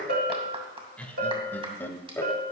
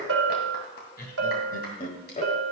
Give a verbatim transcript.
(no speech)